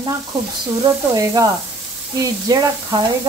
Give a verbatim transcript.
इतना खूबसूरत होएगा कि जेड़ा खाएगा